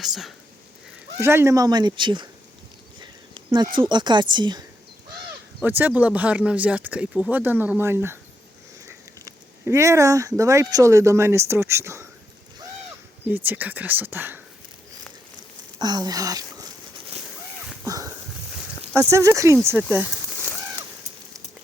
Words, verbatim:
Жаль, нема в мене пчіл на цю акацію. Оце була б гарна взятка і погода нормальна. Віра, давай пчоли до мене строчно. Дивіться, яка красота. Але гарно. А це вже хрін цвете.